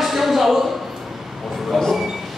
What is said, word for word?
Temos a outra.